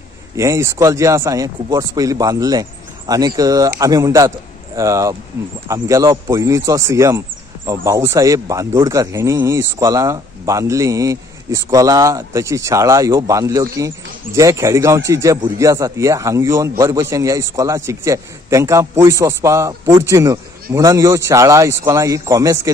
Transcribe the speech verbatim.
हें इस्कॉल जें आसा हें खूब वर्स पयलीं बांदलें आनीक आमी म्हणटात आमगेलो पयलींचो सी एम भाऊसाहेब बांदोडकर हेणी ही इस्कॉलां बांदलीं ही इस्कॉलां तशी शाळा ह्यो बांदल्यो की जे खेडेगांवची जे भुरगीं आसात हे हांगा येवन बरे भशेन ह्या इस्कॉलां शिकचे तांकां पयस वचपाक पडची न्हू म्हणून ह्यो शाळा इस्कॉलां ही कॉमेर्स